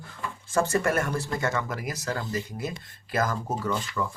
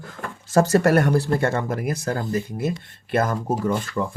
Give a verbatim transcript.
सबसे पहले हम इसमें क्या काम करेंगे सर, हम देखेंगे क्या हमको ग्रॉस प्रॉफिट